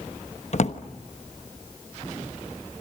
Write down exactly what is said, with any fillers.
(no speech)